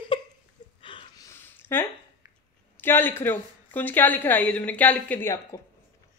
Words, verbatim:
हैं? क्या लिख रहे हो? कुंज क्या लिख रहा है ये जो मैंने क्या लिख के दिया आपको?